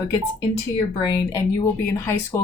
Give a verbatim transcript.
It gets into your brain and you will be in high school